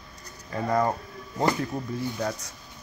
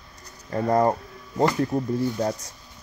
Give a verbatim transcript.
And now most people believe that